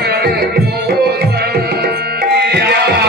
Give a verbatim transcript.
(no speech)